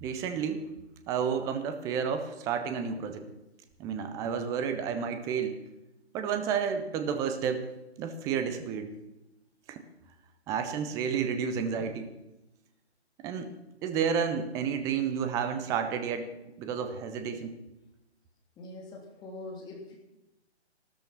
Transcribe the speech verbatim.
Recently, I overcome the fear of starting a new project. I mean, I was worried I might fail, but once I took the first step, the fear disappeared. Actions really reduce anxiety. And is there an, any dream you haven't started yet because of hesitation? Yes, of course. If